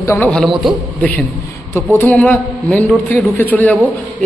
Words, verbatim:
আমরা ভালো মতো দেখে নিই। তো প্রথম আমরা মেন রোড থেকে ঢুকে চলে যাব